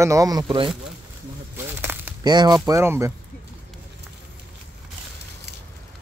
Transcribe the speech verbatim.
Bueno, vámonos por ahí. No se puede. ¿Quién se va a poder, hombre?